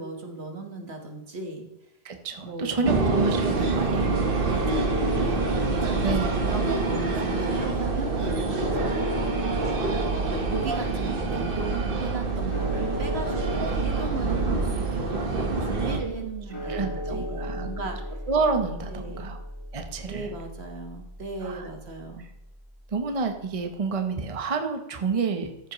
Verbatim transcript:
뭐 좀 넣어 놓는다든지 그쵸. 또 뭐 저녁 먹으시면 될 거 아니에요. 맞아요. 네. 저녁 먹는다고 하면은 그 고기 같은 거 냉동해 놨던 거를 빼 가지고 해동을 해 놓을 수 있게 그렇게 분리를 해 놓는다든지 불난다든가 뭔가 좀 썰어 네. 놓는다든가 네 야채를. 맞아요. 네 아 맞아요. 너무나 이게 공감이 돼요. 하루 종일